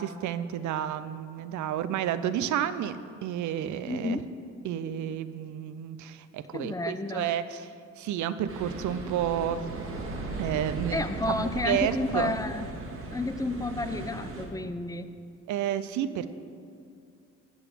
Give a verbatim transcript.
assistente da, da ormai da dodici anni e, e ecco, questo è, sì, è un percorso un po', ehm, è un po' anche, anche, un po', anche tu un po' variegato, quindi. Eh, sì, per,